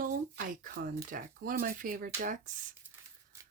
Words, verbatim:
Icon deck, one of my favorite decks.